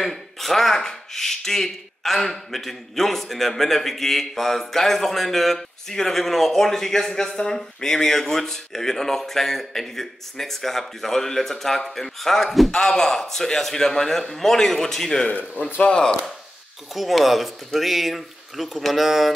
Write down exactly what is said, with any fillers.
Prag steht an mit den Jungs in der Männer-W G. War ein geiles Wochenende. Stevie hat auf jeden Fall noch ordentlich gegessen gestern. Mega, mega gut. Ja, wir haben auch noch kleine, einige Snacks gehabt. Dieser heute letzter Tag in Prag. Aber zuerst wieder meine Morning-Routine. Und zwar Kurkuma with Piperin, Glucomannan,